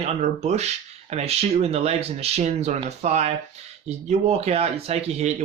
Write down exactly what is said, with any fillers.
under a bush and they shoot you in the legs, in the shins or in the thigh. You, you walk out, you take your hit, you